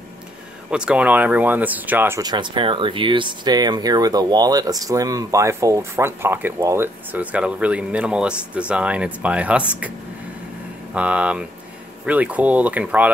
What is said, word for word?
What's going on, everyone? This is Josh with Transparent Reviews. Today I'm here with a wallet, a slim bifold front pocket wallet. So it's got a really minimalist design. It's by Husk. Um, really cool looking product.